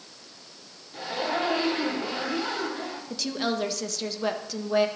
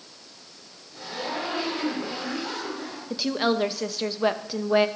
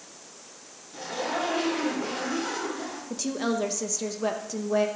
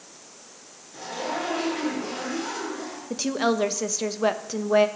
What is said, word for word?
The two elder sisters wept and wailed.